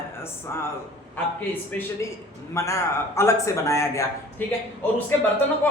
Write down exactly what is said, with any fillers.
आपके स्पेशली मना अलग से बनाया गया, ठीक है। और उसके बर्तनों को